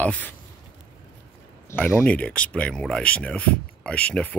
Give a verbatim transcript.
I don't need to explain what I sniff. I sniff what